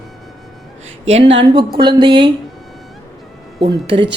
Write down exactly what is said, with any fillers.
என் அன்பு குழந்தையே, உன் திருச்சி